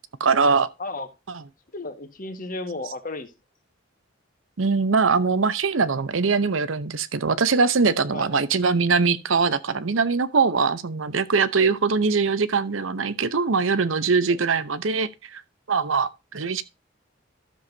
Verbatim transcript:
だから、ああ、そうなん一日中もう明るいんですね。うん、まあ、あの、まあ、ヒュイナのエリアにもよるんですけど、私が住んでたのは、まあ、はい。一番南側だから、南の方は、そんな白夜というほどにじゅうよじかんではないけど、まあ、夜の10時ぐらいまで、まあまあ、じゅういち